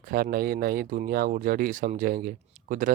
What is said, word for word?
खैर नई नई दुनिया उजड़ी समझेंगे। कुदरत